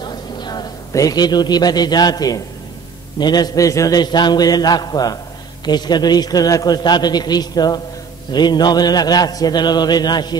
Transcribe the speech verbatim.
perché tutti battezzati nell'espressione del sangue e dell'acqua che scaturiscono dal costato di Cristo rinnovano la grazia della loro rinascita